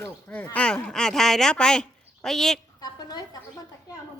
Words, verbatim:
อ่าอ่าถ่ายแล้วไปไปอีกกลับไปเลยกลับไปบ้านตะแก้ว